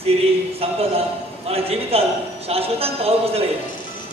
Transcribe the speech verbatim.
సిరి సంపద మన జీవితాలు శాశ్వతంగా కావు ముసలయ్యాయి.